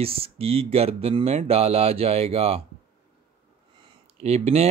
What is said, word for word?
इसकी गर्दन में डाला जाएगा। इब्ने